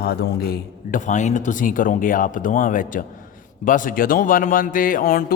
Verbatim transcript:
ਆ ਦੋਗੇ, ਡਿਫਾਈਨ ਤੁਸੀਂ ਕਰੋਗੇ ਆਪ ਦੋਵਾਂ ਵਿੱਚ। ਬਸ ਜਦੋਂ ਵਨ ਵਨ 'ਤੇ ਔਨ ਟੂ